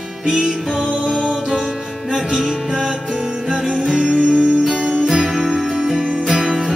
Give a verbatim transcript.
いいほど泣きたくなる